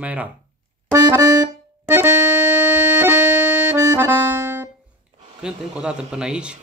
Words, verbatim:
मेहराब। Cânt încă o dată până aici.